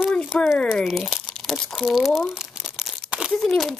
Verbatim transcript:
Orange bird. That's cool. It doesn't even